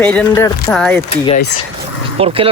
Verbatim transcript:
പെരൻ്റെ അടുത്തായി എത്തി ഗൈസ്. പുറക്കല